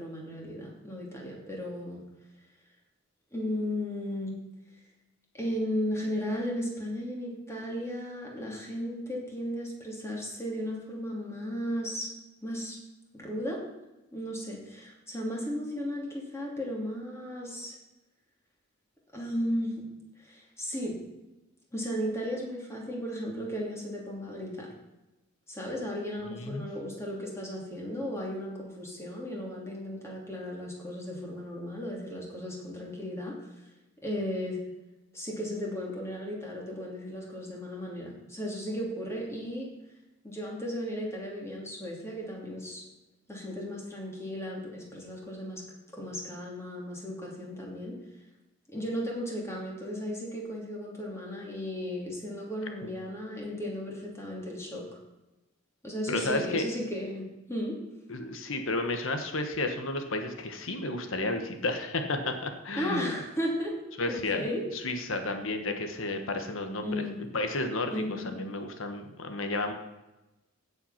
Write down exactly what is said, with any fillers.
Roma en realidad, no de Italia, pero mmm, en general en España y en Italia la gente tiende a expresarse de una forma más, más ruda, no sé, o sea, más emocional quizá, pero más... um, sí, o sea, en Italia es muy fácil, por ejemplo, que alguien se te ponga a gritar. ¿Sabes? A alguien a lo mejor no le gusta lo que estás haciendo o hay una confusión y en lugar de intentar aclarar las cosas de forma normal o decir las cosas con tranquilidad, eh, sí que se te pueden poner a gritar o te pueden decir las cosas de mala manera. O sea, eso sí que ocurre y yo antes de venir a Italia vivía en Suecia, que también es, la gente es más tranquila, expresa las cosas más, con más calma, más educación también. Yo noté mucho el cambio, entonces ahí sí que coincido con tu hermana y siendo colombiana entiendo perfectamente el shock. O sea, eso Pero sí, ¿sabes eso sí qué? que... Mm. Sí, pero mencionas Suecia, es uno de los países que sí me gustaría visitar. Ah, ok. Suecia, Suiza también, ya que se parecen los nombres. Mm, Países nórdicos también mm, me gustan, me llaman